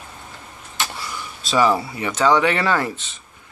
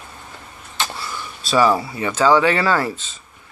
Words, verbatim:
So, you have Talladega Nights.